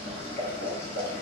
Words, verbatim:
(no speech)